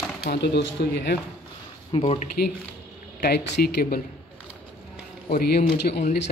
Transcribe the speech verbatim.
हाँ तो दोस्तों ये है बोट की टाइप सी केबल और ये मुझे ओनली